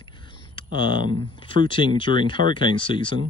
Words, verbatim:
um, fruiting during hurricane season.